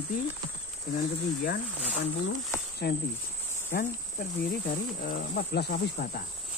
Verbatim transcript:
dengan ketinggian delapan puluh sentimeter dan terdiri dari empat belas lapis bata.